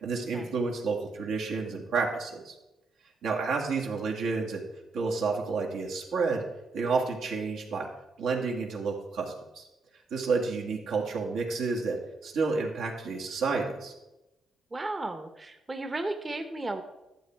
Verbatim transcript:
and this Okay. influenced local traditions and practices. Now, as these religions and philosophical ideas spread, they often changed by blending into local customs. This led to unique cultural mixes that still impact today's societies. Wow. Well, you really gave me a